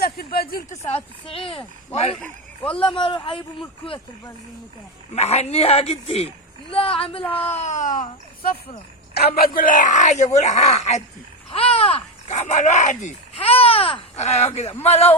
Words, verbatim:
لكن البنزين تسعة وتسعين والله, والله ما اروح اجيبه من الكويت البنزين كان محنيها قدي لا عاملها صفرة اما تقول لها حاجه قول حاح انت حاح كمان وحدي حاح ايوه كده ما لو